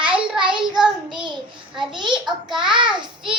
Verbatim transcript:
Royal royal గా ఉంది. అది ఒక